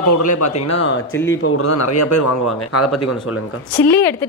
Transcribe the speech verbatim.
பவுடர்லேயே பார்த்தீங்கன்னா chilli powder தான் நிறைய பேர் வாங்குவாங்க. அதை பற்றி கொஞ்சம் சொல்லுங்கக்கா. சில்லி எடுத்துட்டு